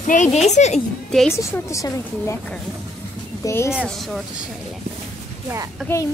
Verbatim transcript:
Nee, deze, deze soorten zijn echt lekker. Deze soorten zijn lekker. Ja, oké. Okay.